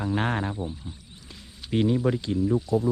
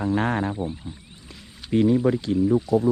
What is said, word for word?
ข้างหน้านะผมปีนี้บริกินลูกกบ